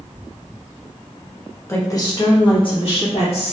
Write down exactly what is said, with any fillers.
like the stern lights of a ship at sea.